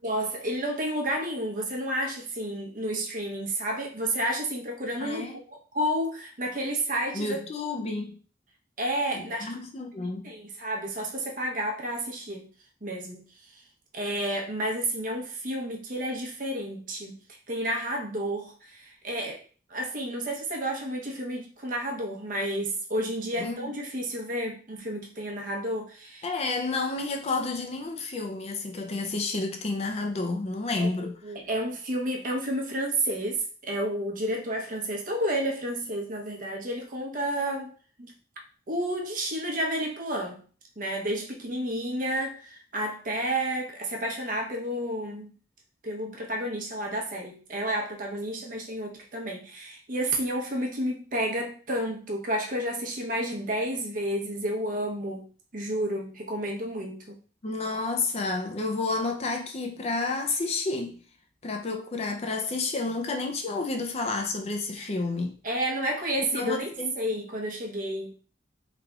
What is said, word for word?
Nossa, ele não tem em lugar nenhum. Você não acha assim no streaming, sabe? Você acha assim procurando Ah, no é? Google, naqueles No sites assim. YouTube? É, na Ah, não sim. tem, sabe? Só se você pagar pra assistir mesmo. É, mas assim, é um filme que ele é diferente. Tem narrador. É, assim, não sei se você gosta muito de filme com narrador, mas hoje em dia é tão Hum. difícil ver um filme que tenha narrador. É, não me recordo de nenhum filme assim que eu tenha assistido que tem narrador, não lembro. É um filme, é um filme francês. É o diretor é francês, todo ele é francês, na verdade. Ele conta o destino de Amélie Poulain, né? Desde pequenininha até se apaixonar pelo pelo protagonista lá da série. Ela é a protagonista, mas tem outro também. E assim, é um filme que me pega tanto, que eu acho que eu já assisti mais de dez vezes. Eu amo, juro, recomendo muito. Nossa, eu vou anotar aqui pra assistir, pra procurar pra assistir. Eu nunca nem tinha ouvido falar sobre esse filme. É, não é Então conhecido, eu nem você sei quando eu cheguei.